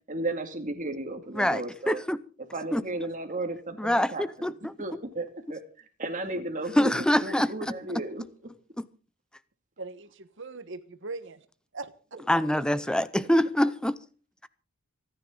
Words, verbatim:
and then I should be hearing you open the right. door. So if I didn't hear it in that order, something right. happened. And I need to know who, who that is. Gonna eat your food if you bring it. I know that's right.